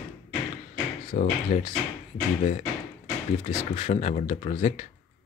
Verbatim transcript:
So let's give a brief description about the project.